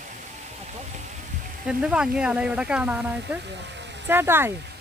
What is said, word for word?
എന്ത് ഭംഗിയാണ് ഇവിടെ കാണാനായിട്ട്. ചേട്ടായി